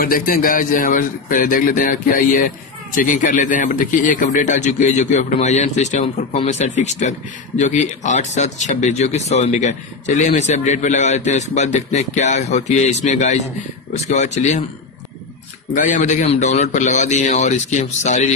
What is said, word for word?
और देखते हैं गाइस, यहाँ पर पहले देख लेते हैं क्या ये चेकिंग कर लेते हैं। यहाँ पर देखिए एक अपडेट आ चुकी है जो कि ऑप्टिमाइजेशन सिस्टम परफॉर्मेंस सर्टिफिकेट जो कि आठ सात छब्बीस जो कि सौ एम बी का है। चलिए हम इसे अपडेट पे लगा देते हैं, उसके बाद देखते हैं क्या होती है इसमें गाइस। उसके बाद चलिए हम गाइस यहाँ पर देखिए हम डाउनलोड पर लगा दिए हैं और इसकी हम सारी